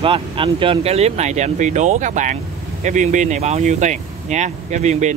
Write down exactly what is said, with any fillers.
Vâng, anh trên cái clip này thì anh Phi đố các bạn cái viên pin này bao nhiêu tiền nha. Cái viên pin